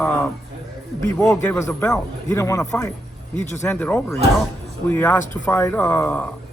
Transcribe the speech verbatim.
Uh, Bivol gave us the belt. He didn't want to fight. He just handed over, you know. We asked to fight uh,